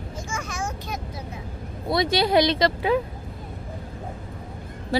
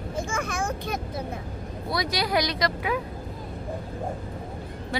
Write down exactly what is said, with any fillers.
এগুলো হেলিকপ্টার না, ওই যে হেলিকপ্টার